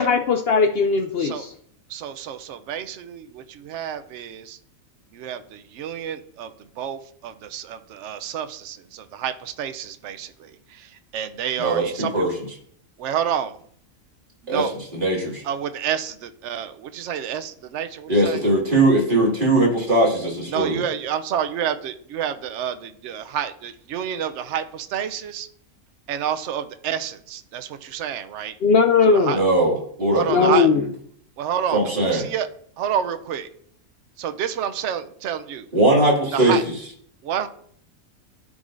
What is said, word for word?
hypostatic union, please. So, so, so, so basically, what you have is you have the union of the both of the of the uh, substances of the hypostasis, basically, and they no, are some persons. Wait, hold on. Essence, no, the natures. Uh, with the essence, the, uh, what'd you say? The essence, the nature. Yes, if there are two, if there are two hypostases, that's a story. No, you have. I'm sorry. You have the, you have the, uh, the, the, the union of the hypostasis, and also of the essence. That's what you're saying, right? No, no, no, no. no. Lord, hold on. No. Well, hold on. I'm saying. See, uh, hold on, real quick. So this is what I'm saying, telling you. One hypostasis. What?